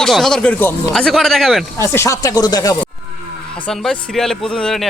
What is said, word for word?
পাঁচশো হাজার করে কম। আচ্ছা কটা দেখাবেন? আজকে সাতটা গরু দেখাবো। হাসান ভাই সিরিয়ালে প্রথমে যারা